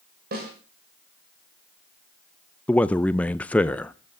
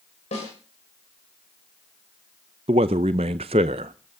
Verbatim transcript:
The weather remained fair.